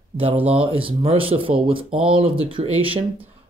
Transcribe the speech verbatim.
that Allah is merciful with all of the creation,